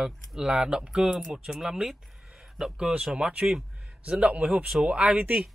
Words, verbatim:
là động cơ một chấm năm lít, động cơ Smart Trim, dẫn động với hộp số i vê tê.